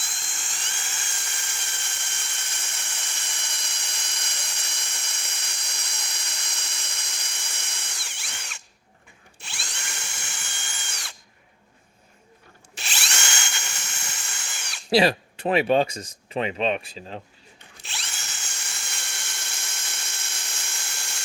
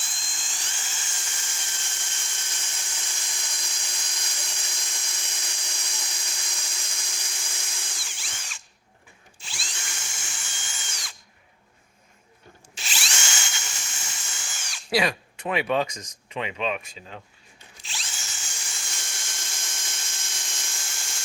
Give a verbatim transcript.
Yeah, twenty bucks is twenty bucks, you know.